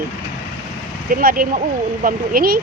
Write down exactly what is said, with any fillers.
Cuma dia mau uh bam tu yang ni.